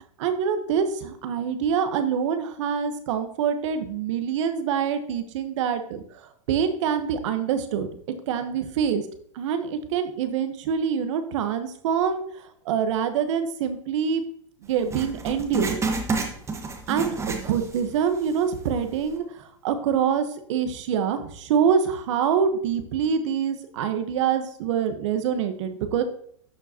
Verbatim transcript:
And you know, this idea alone has comforted millions by teaching that pain can be understood, it can be faced, and it can eventually, you know, transform uh, rather than simply ge- being endured. And Buddhism, you know, spreading across Asia shows how deeply these ideas were resonated, because